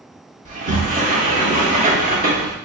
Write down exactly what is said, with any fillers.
(no speech)